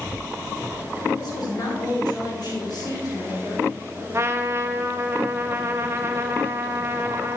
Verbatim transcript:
This was not old John G. Singleton,